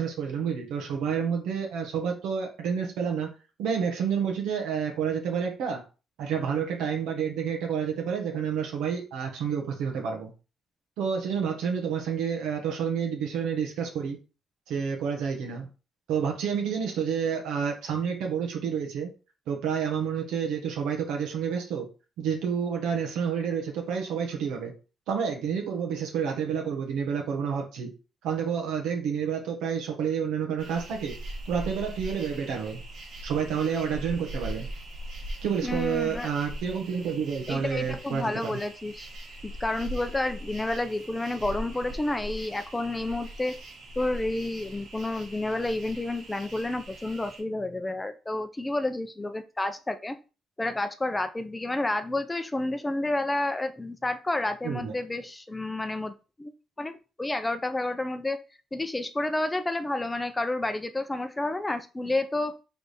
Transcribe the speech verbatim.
শেষ করেছিলাম, বুঝলি? তো সবার মধ্যে আহ, সবার তো অ্যাটেন্ডেন্স পেলাম না। তবে আমি ম্যাক্সিমাম জন বলছি যে আহ, করা যেতে পারে একটা একটা ভালো একটা টাইম বা ডেট দেখে একটা করা যেতে পারে, যেখানে আমরা সবাই আহ, একসঙ্গে উপস্থিত হতে পারবো। তো সেজন্য ভাবছিলাম যে তোমার সঙ্গে আহ, তোর সঙ্গে এই বিষয় নিয়ে ডিসকাস করি যে করা যায় কিনা। তো ভাবছি আমি, কি জানিস তো, যে আহ, সামনে একটা বড় ছুটি রয়েছে। তো প্রায় আমার মনে হচ্ছে, যেহেতু সবাই তো কাজের সঙ্গে ব্যস্ত, যেহেতু ওটা ন্যাশনাল হলিডে রয়েছে, তো প্রায় সবাই ছুটি পাবে। তো আমরা একদিনেরই করবো, বিশেষ করে রাতের বেলা করবো, দিনের বেলা করবো না ভাবছি। কারণ দেখো, আহ, দেখ, দিনের বেলা তো প্রায় সকলেরই অন্যান্য কারণে কাজ থাকে। তো রাতের বেলা ফ্রি হলে বেটার হয়, সবাই তাহলে অর্ডার জয়েন করতে পারবে। কি বলিস? হুম। আহ কিরকম প্ল্যান করবি বল, এটা তাহলে এটা খুব করা ভালো যেতে পারে। বলেছিস। কারণ কি বলতো, আর দিনের বেলা যে পরিমাণে গরম পড়েছে না, এই এখন এই মুহূর্তে তোর এই উম কোনো দিনের বেলা ইভেন্ট ইভেন্ট প্ল্যান করলে না প্রচন্ড অসুবিধা হয়ে যাবে। আর তো ঠিকই বলেছিস, লোকের কাজ থাকে। তো একটা কাজ কর, রাতের দিকে, মানে রাত বলতে ওই সন্ধ্যে সন্ধ্যে বেলা স্টার্ট কর, রাতের হুম। মধ্যে বেশ উম, মানে মধ্য- মানে ওই এগারোটা এগারোটার মধ্যে যদি শেষ করে দেওয়া যায় তাহলে ভালো, মানে কারোর বাড়ি যেতেও সমস্যা হবে না, আর স্কুলে তো